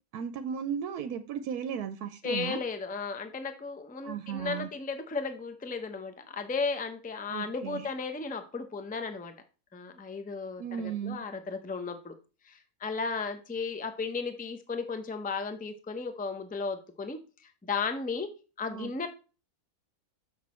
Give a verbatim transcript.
అంతకుముందు ఇదెప్పుడు చేయలేదా? అది ఫస్ట్ టైమా? చేయలేదు. ఆ! అంటే నాకు ముందు ఆహా! తిన్నానో తినలేదో కూడా నాకు గుర్తులేదనమాట. అదే అంటే ఆ ఓకే. అనుభూతనేది నేనప్పుడు పొందాననమాట. ఆహ్, ఐదో హ్మ్. తరగతిలో, ఆరో తరగతిలో ఉన్నప్పుడు. అలా చే ఆ పిండిని తీసుకొని కొంచెం భాగం తీసుకొని ఒక ముద్దలో ఒత్తుకొని దాన్ని ఆ ఆ! గిన్నె